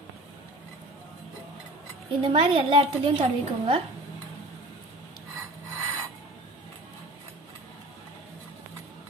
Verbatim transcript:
இந்த மாதிரி எல்லா இடத்துலயும் தடவிக்கோங்க.